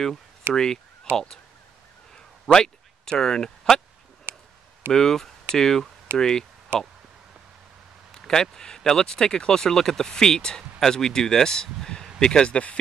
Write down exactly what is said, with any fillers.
two, three, halt. Right turn, hut. Move, two, three, halt. Okay, now let's take a closer look at the feet as we do this, because the feet